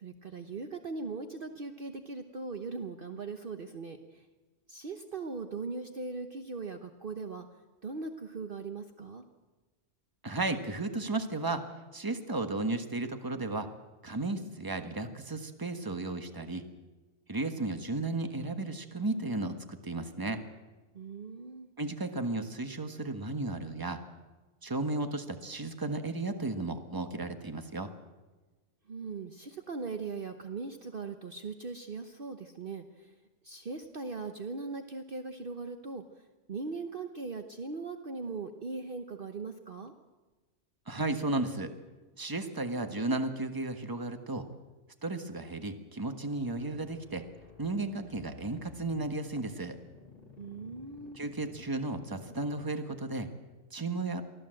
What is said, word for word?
それから夕方にもう一度休憩できると夜も頑張れそうですね。シエスタを導入している企業や学校ではどんな工夫がありますか？はい、工夫としましては、シエスタを導入しているところでは、仮眠室やリラックススペースを用意したり、昼休みを柔軟に選べる仕組みというのを作っていますね。うーん。短い仮眠を推奨するマニュアルや、照明を落とした静かなエリアというのも設けられていますよ。うん、静かなエリアや仮眠室があると集中しやすそうですね。シエスタや柔軟な休憩が広がると、人間関係やチームワークにもいい変化がありますか？はい、そうなんです。シエスタや柔軟な休憩が広がると、ストレスが減り、気持ちに余裕ができて、人間関係が円滑になりやすいんです。うーん。休憩中の雑談が増えることで、チームや